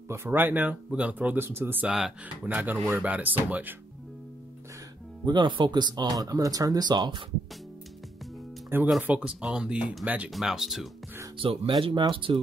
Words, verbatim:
But for right now, we're going to throw this one to the side. We're not going to worry about it so much. We're going to focus on, I'm going to turn this off. And we're going to focus on the Magic Mouse two. So Magic Mouse two